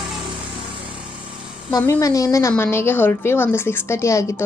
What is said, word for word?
Mummy ಮನೆಯಿಂದ ನಮ್ಮ ಮನೆಗೆ ಹೊರಟ್ವಿ. ಒಂದು ಸಿಕ್ಸ್ ತರ್ಟಿ ಆಗಿತ್ತು.